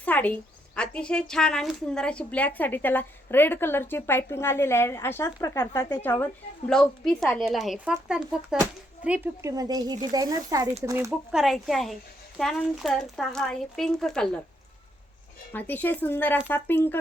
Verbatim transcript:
साडी अतिशय छान आणि सुंदर अशी ब्लॅक साडी, त्याला रेड कलरची पाइपिंग आलेली आहे. अशाच प्रकारचा त्याच्यावर ब्लाऊज पीस आलेला आहे. फक्त आणि फक्त थ्री फिफ्टीमध्ये ही डिझायनर साडी तुम्ही बुक करायची आहे. त्यानंतर हा आहे पिंक कलर, अतिशय सुंदर असा पिंक